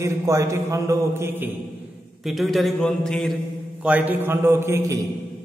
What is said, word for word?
কয়টি খণ্ড ও কি কি? পিটুইটারি গ্রন্থির কয়টি খণ্ড ও কি কি?